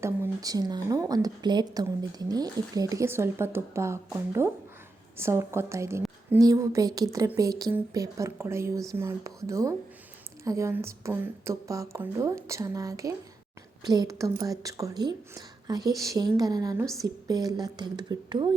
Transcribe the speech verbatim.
ಮುಂಚೆ ನಾನು ಒಂದು ಪ್ಲೇಟ್ ತೊಗೊಂಡಿದ್ದೀನಿ. ಈ ಪ್ಲೇಟ್ಗೆ ಸ್ವಲ್ಪ ತುಪ್ಪ ಹಾಕ್ಕೊಂಡು ಸವರ್ಕೋತಾ ಇದ್ದೀನಿ. ನೀವು ಬೇಕಿದ್ದರೆ ಬೇಕಿಂಗ್ ಪೇಪರ್ ಕೂಡ ಯೂಸ್ ಮಾಡ್ಬೋದು. ಹಾಗೆ ಒಂದು ಸ್ಪೂನ್ ತುಪ್ಪ ಹಾಕ್ಕೊಂಡು ಚೆನ್ನಾಗಿ ಪ್ಲೇಟ್ ತುಂಬ ಹಚ್ಕೊಳ್ಳಿ. ಹಾಗೆ ಶೇಂಗಾನ ನಾನು ಸಿಪ್ಪೆ ಎಲ್ಲ ತೆಗೆದುಬಿಟ್ಟು